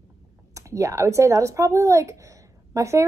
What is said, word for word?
yeah, I would say that is probably like my favorite